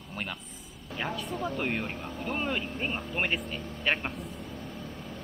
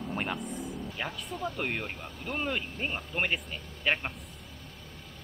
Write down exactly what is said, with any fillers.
思います。焼きそばというよりはうどんのより麺が太めですね。いただきます。